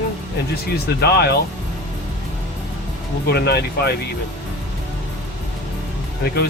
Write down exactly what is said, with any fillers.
and just use the dial, we'll go to ninety-five even. And it goes